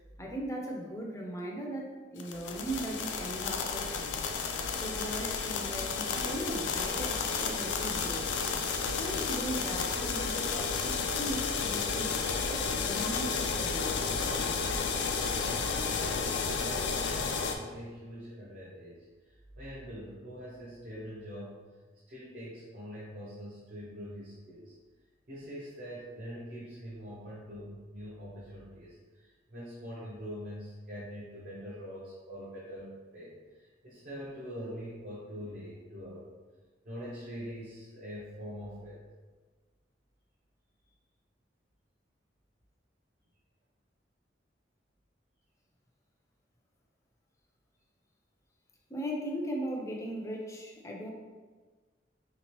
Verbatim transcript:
I think that's a good reminder that learning doesn't end after school. So there is emotional intelligence to every grade. So let's bring that to the discussion into beyond academics. A huge advantage. My uncle, who has a stable job, still takes online courses to improve his skills. He says that learning keeps him open to new opportunities. Even small improvements can lead to better roles or better pay. It's never too early or too late to earn. Knowledge really is a form of wealth. When I think about getting rich, I don't